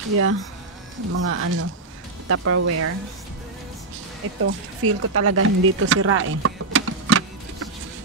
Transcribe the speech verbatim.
Yeah, mga ano, Tupperware. Ito, feel ko talaga hindi to sira eh.